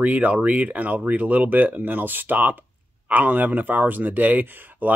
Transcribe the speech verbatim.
read, I'll read, and I'll read a little bit, and then I'll stop. I don't have enough hours in the day. A lot